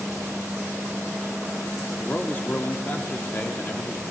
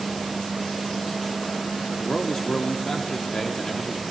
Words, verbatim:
The world is growing faster today than ever before.